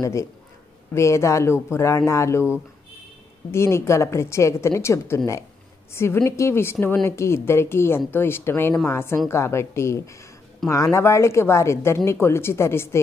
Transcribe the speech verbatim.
ఉన్నది. వేదాలు, పురాణాలు దీనికి గల ప్రత్యేకతని చెబుతున్నాయి. శివునికి విష్ణువునికి ఇద్దరికీ ఎంతో ఇష్టమైన మాసం కాబట్టి మానవాళికి వారిద్దరిని కొలిచి తరిస్తే